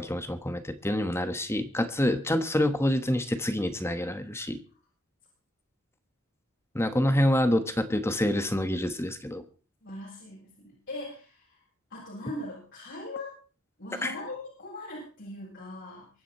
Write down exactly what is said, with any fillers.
気持ちも込めてっていうのにもなるし、かつちゃんとそれを口実にして次につなげられるし、なこの辺はどっちかっていうとセールスの技術ですけど。素晴らしいですね。え、あとなんだろう、会話、話題に困るっていうか、